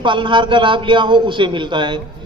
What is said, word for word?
पालनहार का लाभ लिया हो उसे मिलता है।